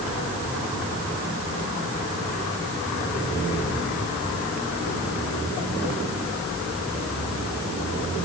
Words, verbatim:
(no speech)